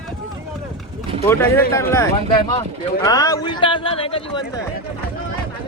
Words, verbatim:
खोटा टाकलाय हा उलटा असला नाही कधी बंद आहे